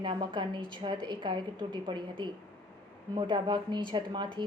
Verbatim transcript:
ના મકાનની છત એકાએક તૂટી પડી હતી. મોટાભાગની છતમાંથી